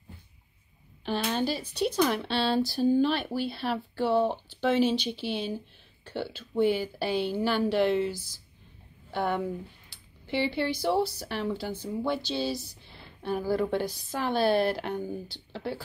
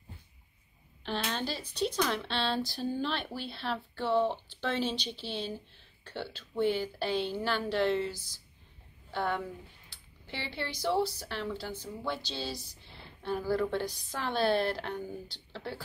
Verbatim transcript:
And it's tea time, and tonight we have got bone-in chicken cooked with a Nando's um, peri peri sauce, and we've done some wedges and a little bit of salad and a bit of